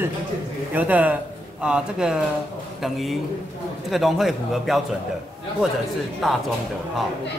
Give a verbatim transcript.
有的啊，这个等于这个农会符合标准的，或者是大宗的啊。